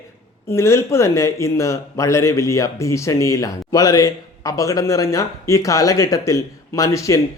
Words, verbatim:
നിലനിൽപ്പ് തന്നെ ഇന്ന് വളരെ വലിയ ഭീഷണിയിലാണ്. വളരെ അപകടം നിറഞ്ഞ ഈ കാലഘട്ടത്തിൽ മനുഷ്യൻ